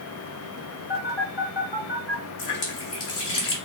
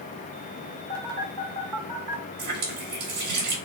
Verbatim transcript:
(no speech)